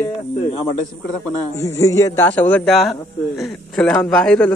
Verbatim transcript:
আমার সিপ করে থাকবে না ইয়ে দাস বলে দা তাহলে আমি বাইরে